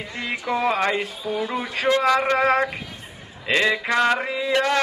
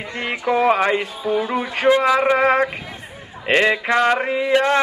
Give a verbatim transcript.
Tiko aiz purutxoarrak ekarria